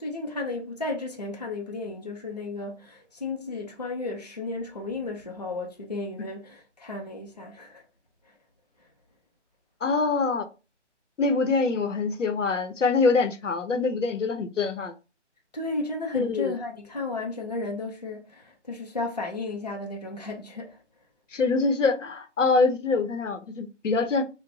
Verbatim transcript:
最近看的一部，在之前看的一部电影就是那个《星际穿越》十年重映的时候，我去电影院看了一下。哦，那部电影我很喜欢，虽然它有点长，但那部电影真的很震撼。对，真的很震撼，你看完整个人都是都是需要反应一下的那种感觉。是，尤其是呃，就是我看看啊，就是比较震